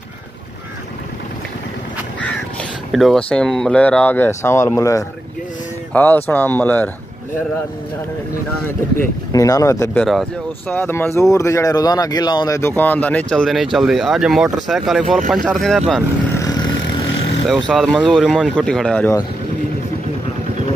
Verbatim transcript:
इडो वसीम मलेर आ गए सावल मलेर हाल सुना मलेर निन्यानवे दब्बे रात उस्ताद मजदूर दे जड़े रोजाना गिला आउंदे दुकान दा नहीं चलदे नहीं चलदे अज मोटरसाइकिल फुल पंचर थींदे पन ते उस्ताद मजदूर मुंज कुटी खड़े आज